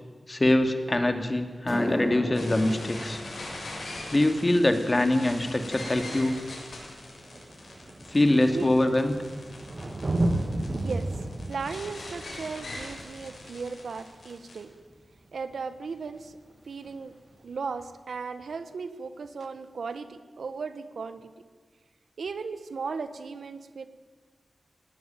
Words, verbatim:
saves energy, and reduces the mistakes. Do you feel that planning and structure help you feel less overwhelmed? Yes, planning and structure gives me a clear path each day. It uh, prevents feeling lost and helps me focus on quality over the quantity. Even small achievements feel